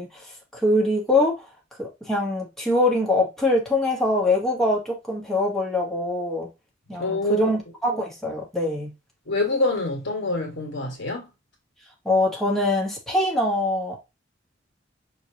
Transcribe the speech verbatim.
그리고 그 그냥 듀오링고 어플 통해서 외국어 조금 배워보려고 그냥 그 정도 오, 하고 있어요. 네. 외국어는 어떤 걸 공부하세요? 어, 저는 스페인어